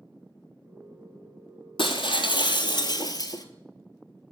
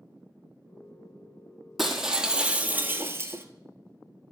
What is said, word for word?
(no speech)